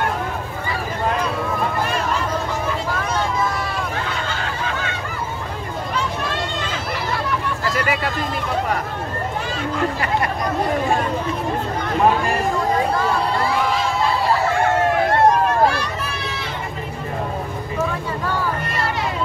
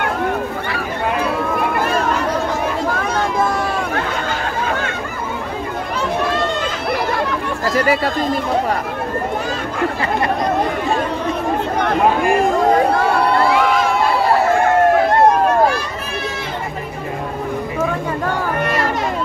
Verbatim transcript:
Kasih dekat sini Bapak.